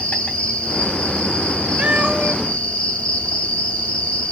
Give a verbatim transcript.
(no speech)